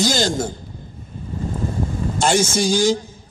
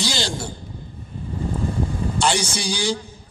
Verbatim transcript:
viennent à essayer